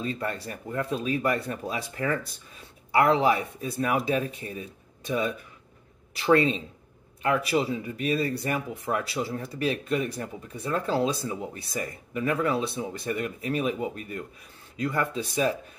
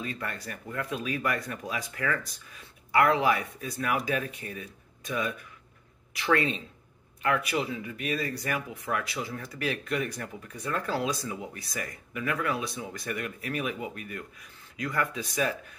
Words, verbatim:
lead by example. We have to lead by example. As parents, our life is now dedicated to training our children, to be an example for our children. We have to be a good example, because they're not going to listen to what we say. They're never going to listen to what we say. They're going to emulate what we do. You have to set